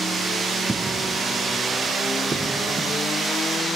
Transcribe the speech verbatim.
(no speech)